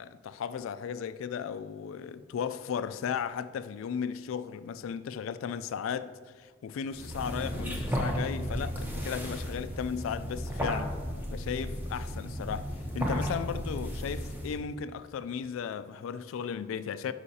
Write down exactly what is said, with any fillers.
تحافظ على حاجة زي كده، او توفر ساعة حتى في اليوم من الشغل. مثلا انت شغال ثماني ساعات وفي نص ساعة رايح ونص ساعة جاي، فلا انت كده هتبقى شغال الثمان ساعات بس فعلا. فشايف احسن الصراحة. انت مثلا برضو شايف ايه ممكن اكتر ميزة في حوار الشغل من البيت؟ يعني شايف